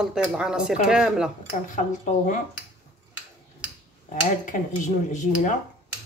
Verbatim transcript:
خلطي العناصر كامله كنخلطوهم عاد كنعجنوا العجينه